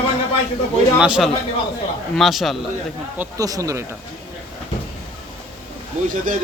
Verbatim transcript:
মাশাআল্লাহ মাশাআল্লাহ দেখুন কত সুন্দর এটা।